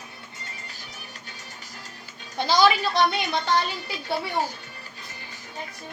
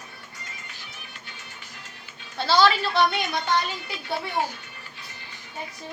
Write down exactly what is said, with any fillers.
Panoorin nyo kami, matalented kami oh. Next